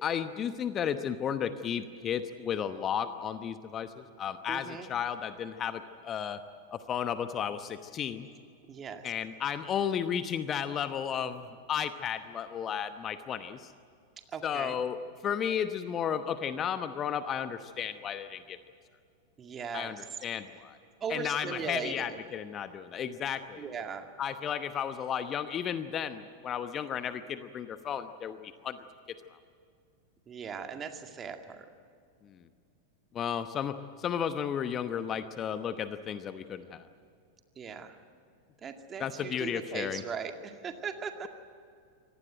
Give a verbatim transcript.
I do think that it's important to keep kids with a lock on these devices. Um, as a Mhm. child that didn't have a uh, a phone up until I was sixteen, Yes. and I'm only reaching that level of iPad level at my twenties. Okay. So for me, it's just more of okay. Now I'm a grown up. I understand why they didn't give me this. I Yes. understand why, and now I'm a heavy Overstimulated. advocate in not doing that. Exactly. Yeah. I feel like if I was a lot young, even then, when I was younger, and every kid would bring their phone, there would be hundreds of kids around. Yeah, and that's the sad part. Hmm. Well, some some of us when we were younger like to look at the things that we couldn't have. Yeah. That's That's that's the beauty usually of the case, sharing. right?